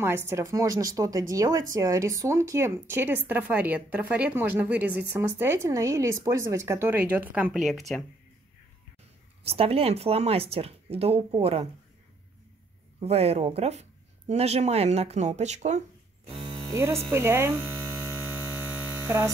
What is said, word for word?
мастеров можно что-то делать, рисунки через трафарет. Трафарет можно вырезать самостоятельно или использовать, который идет в комплекте. Вставляем фломастер до упора в аэрограф, нажимаем на кнопочку и распыляем краску.